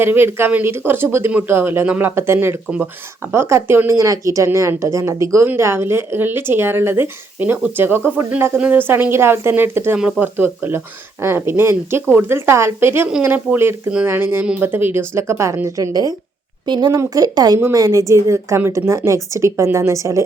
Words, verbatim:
അരവ് എടുക്കാൻ വേണ്ടിയിട്ട് കുറച്ച് ബുദ്ധിമുട്ടാവുമല്ലോ നമ്മളപ്പം തന്നെ എടുക്കുമ്പോൾ. അപ്പോൾ കത്തി കൊണ്ട് ഇങ്ങനെ ആക്കിയിട്ട് തന്നെയാണ് കേട്ടോ ഞാൻ അധികവും രാവിലെകളിൽ ചെയ്യാറുള്ളത്. പിന്നെ ഉച്ചക്കൊക്കെ ഫുഡ് ഉണ്ടാക്കുന്ന ദിവസമാണെങ്കിൽ രാവിലെ തന്നെ എടുത്തിട്ട് നമ്മൾ പുറത്ത് വെക്കുമല്ലോ. പിന്നെ എനിക്ക് കൂടുതൽ താല്പര്യം ഇങ്ങനെ പൂളി എടുക്കുന്നതാണ്, ഞാൻ മുമ്പത്തെ വീഡിയോസിലൊക്കെ പറഞ്ഞിട്ടുണ്ട്. പിന്നെ നമുക്ക് ടൈം മാനേജ് ചെയ്ത് വെക്കാൻ പറ്റുന്ന നെക്സ്റ്റ് ടിപ്പ് എന്താണെന്ന് വെച്ചാൽ